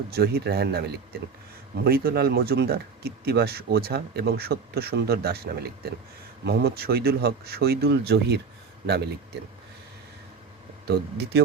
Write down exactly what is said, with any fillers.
জহির রায়হান নামে লিখতেন। মহিদুলাল মজুমদার কীর্তিবাস ওঝা এবং সত্য সুন্দর দাস নামে লিখতেন। মোহাম্মদ শহীদুল হক শহীদুল জহির নামে লিখতেন। তো দ্বিতীয়